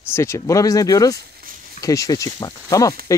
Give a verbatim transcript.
seçim. Buna biz ne diyoruz? Keşfe çıkmak. Tamam.